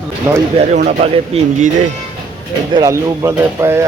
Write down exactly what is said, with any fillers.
ਲਓ ਜੀ ਪਿਆਰੇ, ਹੁਣ ਆਪਾਂ ਗਏ ਭੀਮ ਜੀ ਦੇ। ਇੱਧਰ ਆਲੂ ਉਬਲਦੇ ਪਏ ਆ।